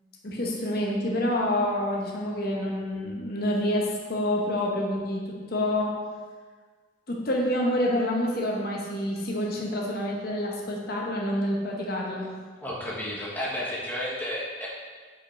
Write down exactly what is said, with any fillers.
Più strumenti, però diciamo che non non riesco proprio, quindi tutto tutto il mio amore per la musica ormai si si concentra solamente nell'ascoltarlo e non nel praticarlo. Ho capito. Eh beh, effettivamente è